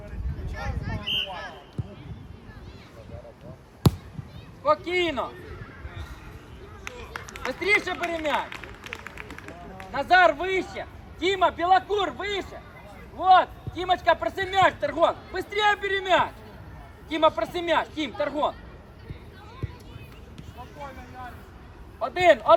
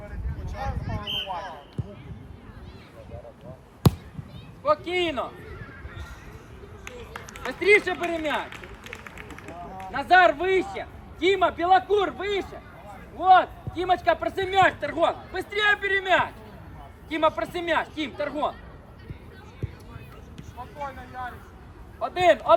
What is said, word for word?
Спокійно. Быстріше бери м'яч. Назар вище. Тіма, Білокур вище. Вот. Тімочка, проси м'яч, Таргон. Быстрее бери м'яч. Тіма, проси м'яч. Тім, Таргон. Один, один.